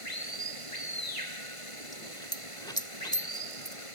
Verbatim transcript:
(no speech)